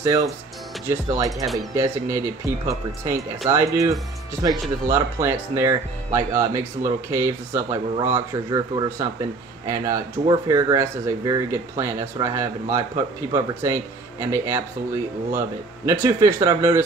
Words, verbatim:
themselves just to like have a designated pea puffer tank as I do. Just make sure there's a lot of plants in there, like uh, make some little caves and stuff like with rocks or driftwood or something. And uh, dwarf hairgrass is a very good plant. That's what I have in my pea puffer tank, and they absolutely love it. Now, two fish that I've noticed